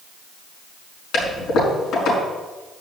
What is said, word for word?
(no speech)